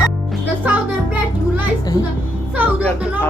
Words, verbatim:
The southern red who lies to the south of the north.